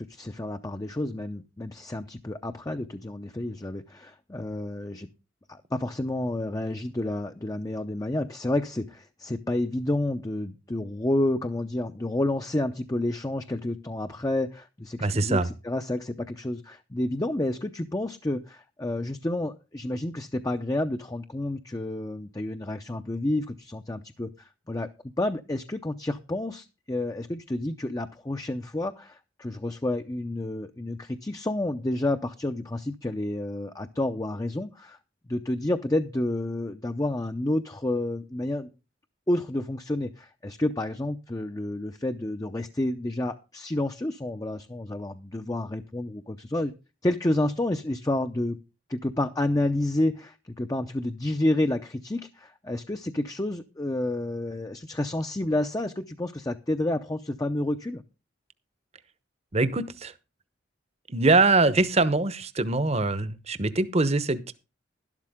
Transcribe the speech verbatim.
que tu sais faire la part des choses, même même si c'est un petit peu après, de te dire en effet j'avais, heu, j'ai a pas forcément, heu, réagi de la de la meilleure des manières et puis c'est vrai que c'est c'est pas évident de de re comment dire? De relancer un petit peu l'échange quelque temps après, de Bah, c'est s'excuser et ça. cetera. C'est vrai que c'est pas quelque chose d'évident, mais est-ce que tu penses que, heu, justement, j'imagine que c'était pas agréable de te rendre compte que tu as eu une réaction un peu vive, que tu te sentais un petit peu, voilà, coupable. Est-ce que quand tu y repenses, heu, est-ce que tu te dis que la prochaine fois que je reçois une, heu, une critique, sans déjà partir du principe qu'elle est, heu, à tort ou à raison, de te dire peut-être de d'avoir un autre, heu, manière autre de fonctionner? Est-ce que par exemple, heu, le le fait de de rester déjà silencieux sans voilà, sans avoir devoir répondre ou quoi que ce soit, quelques instants his histoire de quelque part analyser, quelque part un petit peu de digérer la critique, est-ce que c'est quelque chose, heu, est-ce que tu serais sensible à ça? Est-ce que tu penses que ça t'aiderait à prendre ce fameux recul? Bah, écoute, il y a récemment justement, heu, je m'étais posé cette